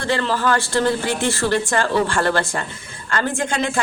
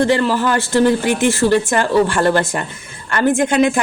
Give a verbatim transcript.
মহা অষ্টমীর প্রীতি শুভেচ্ছা ও ভালোবাসা। আমি যেখানে